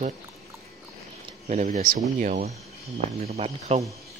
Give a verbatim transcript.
Vậy là bây giờ súng nhiều á, mạng nó bắn không.